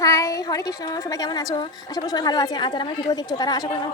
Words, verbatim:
High, হরে কৃষ্ণ। সবাই কেমন আছো? আশা করি সবাই ভালো আছে। আর যারা আমার ভিডিও দেখছো তারা আশা করি